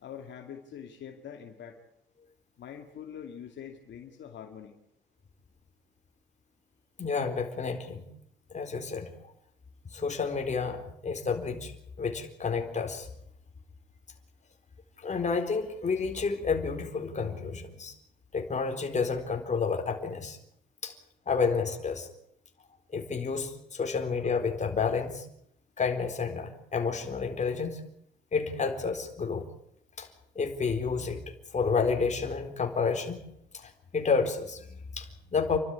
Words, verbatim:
Our habits shape the impact. Mindful usage brings harmony. Yeah, definitely. As you said, social media is the bridge which connect us. And I think we reached a beautiful conclusions. Technology doesn't control our happiness. Awareness does. If we use social media with a balance, kindness, and uh, emotional intelligence, it helps us grow. If we use it for validation and comparison, it hurts us. The purpose